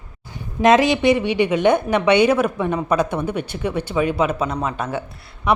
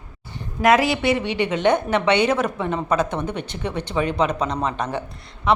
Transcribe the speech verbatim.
நிறைய பேர் வீடுகளில் இந்த பைரவர் நம்ம படத்தை வந்து வச்சுக்க வச்சு வழிபாடு பண்ண மாட்டாங்க.